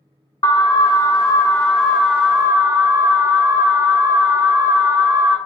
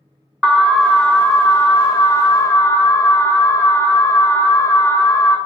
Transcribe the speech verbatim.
(no speech)